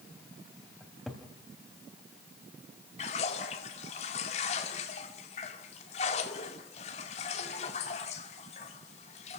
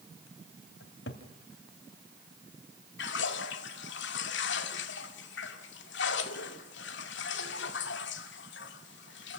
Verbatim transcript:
(no speech)